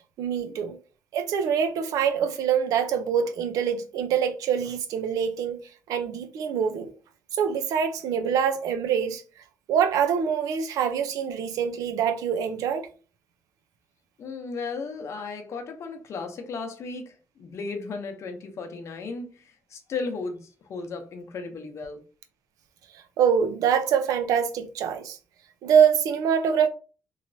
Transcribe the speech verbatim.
Me too. It's a rare to find a film that's a both intellect- intellectually stimulating and deeply moving. So, besides Nebula's Embrace, what other movies have you seen recently that you enjoyed? Mm, well, I caught up on a classic last week. Blade Runner twenty forty-nine still holds holds up incredibly well. Oh, that's a fantastic choice. The cinematography